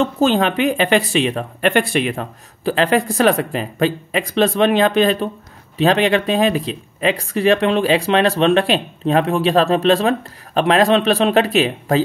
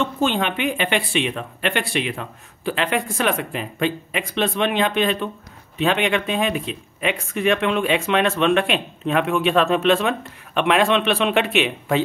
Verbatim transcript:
को यहाँ पे एफ एक्स चाहिए था, एफ एक्स चाहिए था, तो एफ एक्स किससे ला सकते हैं भाई, एक्स प्लस वन यहाँ पे है, तो तो यहाँ पे क्या करते हैं, देखिए एक्स की जगह पे हम लोग एक्स माइनस वन रखें, तो यहाँ पे हो गया साथ में प्लस वन। अब minus one plus one cut के भाई